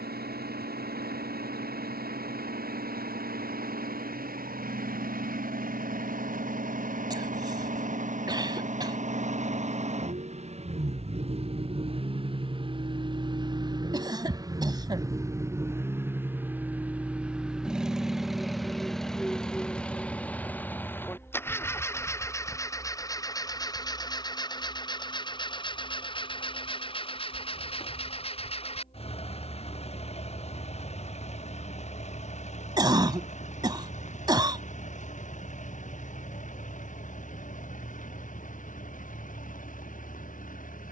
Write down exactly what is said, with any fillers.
(no speech)